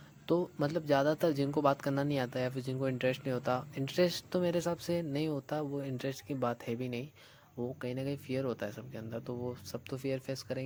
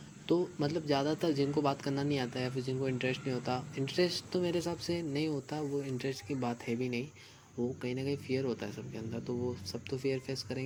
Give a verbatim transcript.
तो मतलब ज़्यादातर जिनको बात करना नहीं आता है या फिर जिनको इंटरेस्ट नहीं होता, इंटरेस्ट तो मेरे हिसाब से नहीं होता, वो इंटरेस्ट की बात है भी नहीं, वो कहीं ना कहीं फियर होता है सबके अंदर, तो वो सब तो फियर फेस करेंगे।